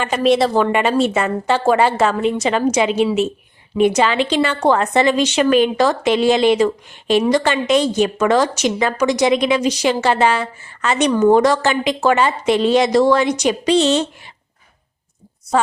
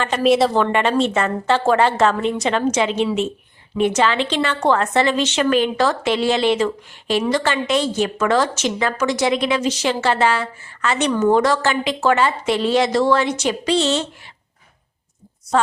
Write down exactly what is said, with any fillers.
మాట మీద ఉండడం ఇదంతా కూడా గమనించడం జరిగింది. నిజానికి నాకు అసలు విషయం ఏంటో తెలియలేదు. ఎందుకంటే ఎప్పుడో చిన్నప్పుడు జరిగిన విషయం కదా, అది మూడో కంటికి కూడా తెలియదు అని చెప్పి